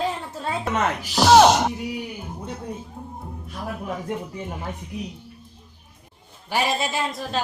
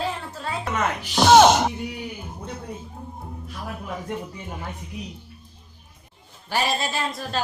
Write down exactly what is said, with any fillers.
আমার তো রাইত নাই রে ওরে কোনি হালা গোলা যে বলতে না মাইছে কি বাইরে যা দেন